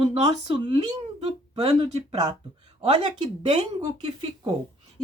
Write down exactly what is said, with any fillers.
o nosso lindo pano de prato. Olha que dengo que ficou.